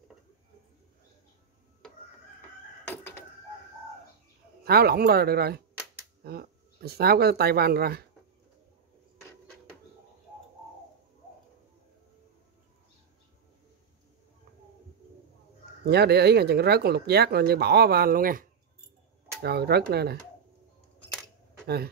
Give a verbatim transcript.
Tháo lỏng ra được rồi. Đó. Tháo cái tay van ra. Nhớ để ý là chừng rớt con lục giác rồi như bỏ van luôn nha. Rồi rớt nữa nè. À.